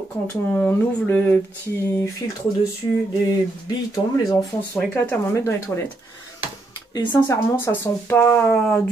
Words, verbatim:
Quand on ouvre le petit filtre au-dessus, les billes tombent. Les enfants se sont éclatés à m'en mettre dans les toilettes. Et sincèrement, ça sent pas du